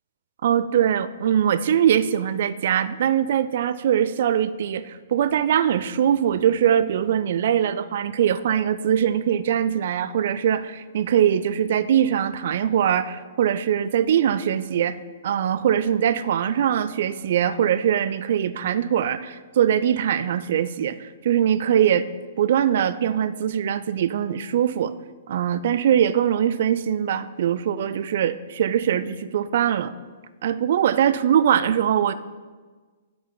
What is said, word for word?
哦，对，嗯，我其实也喜欢在家，但是在家确实效率低。不过在家很舒服，就是比如说你累了的话，你可以换一个姿势，你可以站起来呀，或者是你可以就是在地上躺一会儿，或者是在地上学习，嗯，或者是你在床上学习，或者是你可以盘腿儿坐在地毯上学习，就是你可以不断的变换姿势，让自己更舒服，嗯，但是也更容易分心吧。比如说就是学着学着就去做饭了。哎，不过我在图书馆的时候，我